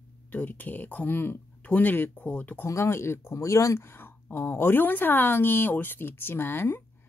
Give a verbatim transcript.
또 이렇게 건, 돈을 잃고 또 건강을 잃고 뭐 이런 어, 어려운 상황이 올 수도 있지만